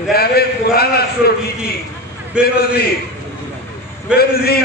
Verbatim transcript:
র্যাবের প্রধান রাষ্ট্র কি কি বেনজির বেনজির